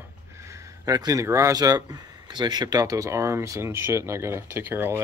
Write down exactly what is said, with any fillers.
I gotta clean the garage up because I shipped out those arms and shit, and I gotta take care of all that.